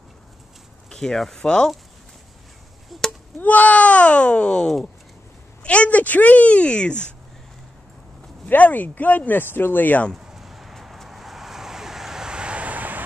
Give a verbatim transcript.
Careful. Whoa! In the trees! Very good, Mister Liam.